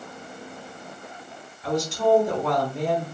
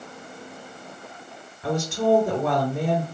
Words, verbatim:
I was told that while a man